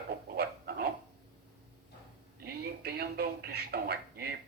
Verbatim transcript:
população e entendam que estão aqui